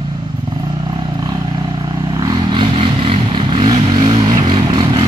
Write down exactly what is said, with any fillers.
(no speech)